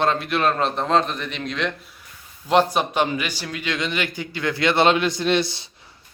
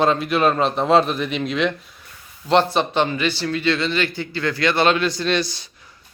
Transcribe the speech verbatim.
videolarımız da vardır dediğim gibi. WhatsApp'tan resim, video göndererek teklif ve fiyat alabilirsiniz.